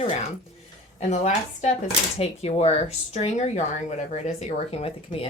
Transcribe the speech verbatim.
around. And the last step is to take your string or yarn, whatever it is that you're working with. It can be